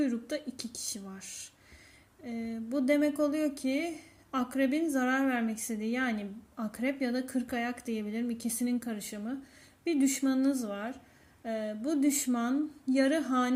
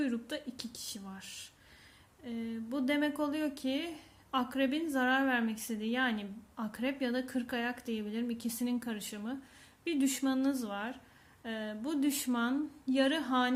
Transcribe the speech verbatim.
Kuyrukta iki kişi var. Ee, bu demek oluyor ki akrebin zarar vermek istediği, yani akrep ya da kırk ayak diyebilirim, ikisinin karışımı bir düşmanınız var. Ee, bu düşman yarı hane